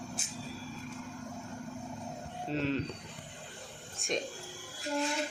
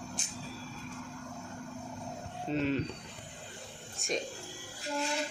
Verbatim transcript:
ம் சரி.